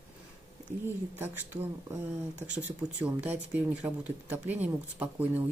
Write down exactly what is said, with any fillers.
И так что, так что все путем. Да, теперь у них работает отопление, могут спокойно уехать.